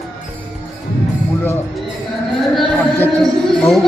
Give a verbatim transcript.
मुलं आमच्यात भाऊ